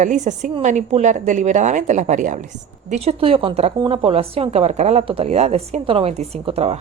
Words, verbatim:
realice sin manipular deliberadamente las variables. Dicho estudio contará con una población que abarcará la totalidad de ciento noventa y cinco trabajadores.